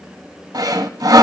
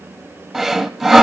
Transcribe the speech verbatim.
(no speech)